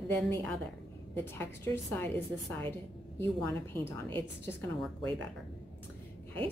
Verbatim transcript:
than the other. The textured side is the side you want to paint on. It's just going to work way better.